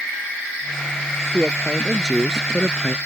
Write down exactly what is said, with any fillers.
To a pint of juice, put a pint